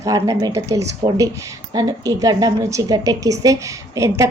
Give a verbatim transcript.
కారణం ఏంటో తెలుసుకోండి. నన్ను ఈ గండం నుంచి గట్టెక్కిస్తే ఎంత